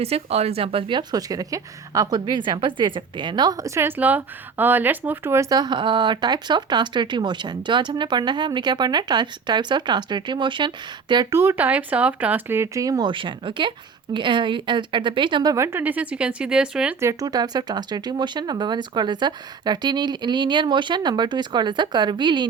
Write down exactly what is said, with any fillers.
Basic और examples भी आप सोच के रखें, आप खुद भी एग्जांपल्स दे सकते हैं। Now students law let's move towards the types of translatory motion. जो आज हमने पढ़ना है, हमने क्या पढ़ना है, types types of translatory motion. There are two types of translatory motion. Okay, at the page number one twenty-six you can see there students there are two types of translatory motion. Number one is called as the rectilinear motion, number two is called as the curvilinear